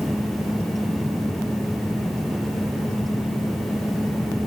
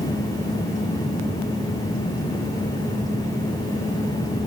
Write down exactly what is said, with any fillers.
(no speech)